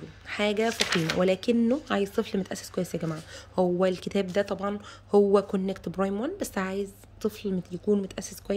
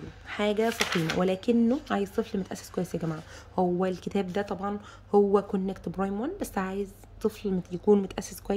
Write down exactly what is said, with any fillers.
حاجه فخيمه، ولكنه عايز طفل متاسس كويس يا جماعه. هو الكتاب ده طبعا هو كونكت برايم واحد، بس عايز طفل يكون متاسس كويس.